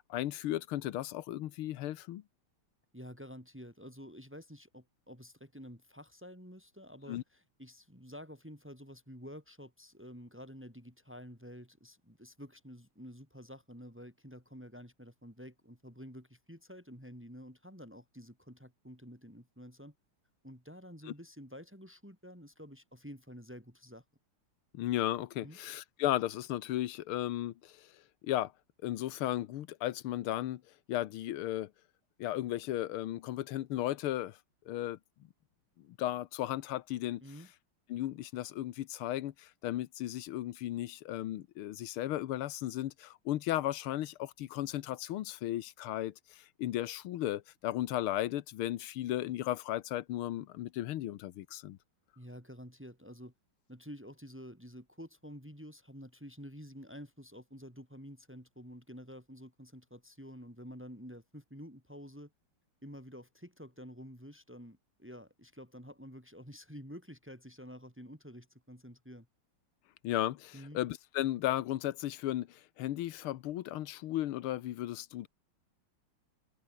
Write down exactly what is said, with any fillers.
einführt, könnte das auch irgendwie helfen? Ja, garantiert. Also, ich weiß nicht, ob ob es direkt in 'nem Fach sein müsste, aber Mhm. ich s sage auf jeden Fall so was wie Workshops, ähm, grade in der digitalen Welt ist ist wirklich 'ne s 'ne super Sache, ne, weil Kinder kommen ja gar nicht mehr davon weg und verbringen wirklich viel Zeit im Handy, ne, und haben dann auch diese Kontaktpunkte mit den Influencern. Und da dann so Mhm. 'n bisschen weiter geschult werden, ist, glaube ich, auf jeden Fall 'ne sehr gute Sache. Ja, okay. Mhm. Ja, das ist natürlich, ähm, ja, insofern gut, als man dann ja die, äh ja, irgendwelche, ähm, kompetenten Leute, äh, da zur Hand hat, die den Mhm. den Jugendlichen das irgendwie zeigen, damit sie sich irgendwie nicht, ähm, äh, sich selber überlassen sind und ja wahrscheinlich auch die Konzentrationsfähigkeit in der Schule darunter leidet, wenn viele in ihrer Freizeit nur m mit dem Handy unterwegs sind. Ja, garantiert. Also, natürlich auch diese diese Kurzformvideos haben natürlich 'n riesigen Einfluss auf unser Dopaminzentrum und generell auf unsere Konzentration. Und wenn man dann in der fünf Minuten Pause immer wieder auf TikTok dann rumwischt, dann ja, ich glaube, dann hat man wirklich auch nicht so die Möglichkeit, sich danach auf den Unterricht zu konzentrieren. Ja, Mhm. äh, bist du denn da grundsätzlich für 'n Handyverbot an Schulen oder wie würdest du